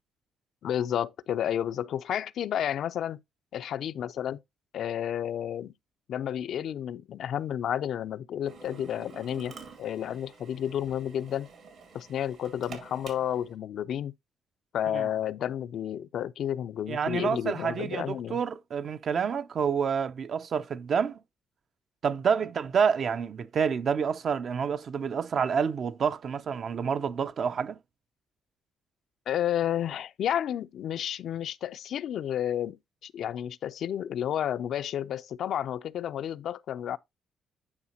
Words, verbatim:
بالظبط كده، ايوه بالظبط. وفي حاجات كتير بقى، يعني مثلا الحديد مثلا، آه لما بيقل من من اهم المعادن اللي لما بتقل بتؤدي الى الانيميا، آه لان الحديد له دور مهم جدا في تصنيع الكرات الدم الحمراء والهيموجلوبين. مم. فالدم بي... تركيز الهيموجلوبين فيه يعني بيقل، نقص بيبقى الحديد يا بيؤدي انيميا. دكتور من كلامك هو بيأثر في الدم. طب ده بي... طب ده يعني بالتالي ده بيأثر، لأن هو بيأثر، ده بيأثر على القلب والضغط مثلا عند مرضى الضغط أو حاجة؟ آه يعني مش مش تأثير، آه يعني مش تأثير اللي هو مباشر، بس طبعا هو كده كده مريض الضغط لما